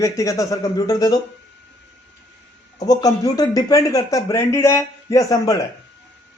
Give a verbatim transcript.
व्यक्ति कहता है सर कंप्यूटर दे दो। अब वो कंप्यूटर डिपेंड करता है ब्रांडेड है या असेंबल्ड है।